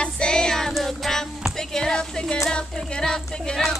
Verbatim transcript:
Stay on the ground. Pick it up, pick it up, pick it up, pick it up.